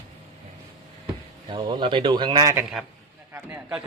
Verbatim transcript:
เดี๋ยวเราไปดูข้างหน้ากันครับนะครับเนี่ยก็